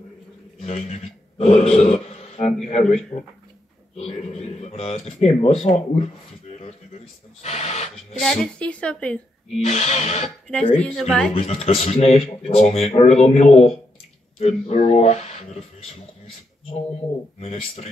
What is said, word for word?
Pirates sobre Pirates vai